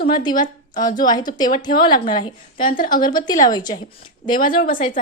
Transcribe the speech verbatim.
तुम्हाला दिवा जो आहे तो तेवत ठेवावा लागणार आहे. त्यानंतर अगरबत्ती लावायची आहे, देवाजवळ बसायचं